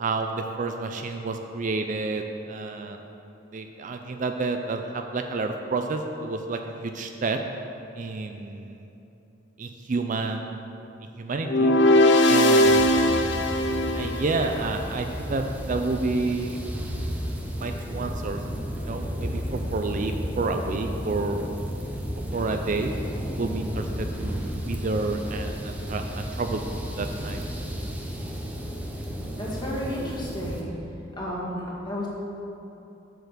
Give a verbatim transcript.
how the first machine was created, and the I think that that, that have like a lot of process. It was like a huge step in in human in humanity, and and yeah, uh, I think that that will be my two answers. You know, maybe for for live for a week or for a day, will be interested to, to be there and, and, tra- and travel to that time. That's very interesting. Um, that was